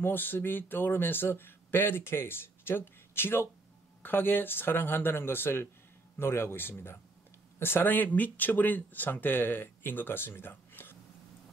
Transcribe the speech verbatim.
모습이 떠오르면서 bad case, 즉 지독하게 사랑한다는 것을 노래하고 있습니다. 사랑에 미쳐버린 상태인 것 같습니다.